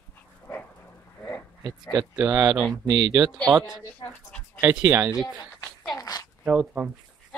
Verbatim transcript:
Egy, kettő, három, négy, öt, hat. Egy hiányzik. De ott van.